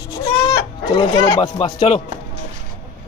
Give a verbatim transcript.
चलो चलो बस बस चलो।